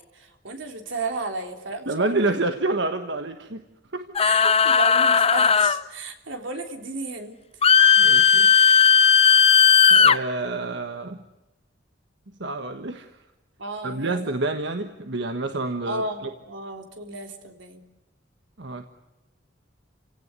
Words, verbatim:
وانت مش بتسهلها عليا، فلا مش لما انت اللي هرد. سالتيه وانا هرد عليكي. لا ما ينفعش. انا بقول لك اديني هنت. ماشي. آه... صعب ولا ايه؟ طب اه ليها يلا. استخدام يعني، يعني مثلا اه اه على طول لها استخدام. اه